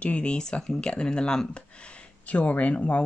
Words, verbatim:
do these so I can get them in the lamp curing while